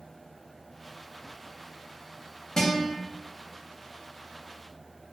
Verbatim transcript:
(no speech)